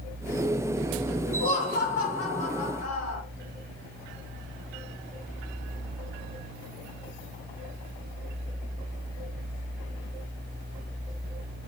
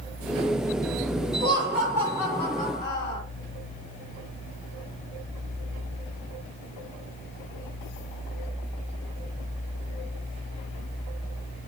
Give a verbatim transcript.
(no speech)